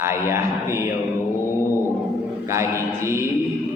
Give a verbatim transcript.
Ayah tilu kahiji